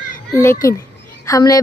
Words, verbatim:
लेकिन हमने